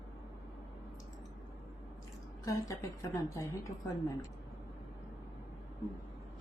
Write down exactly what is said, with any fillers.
ก็จะเป็นกำลังใจให้ทุกคนเหมือน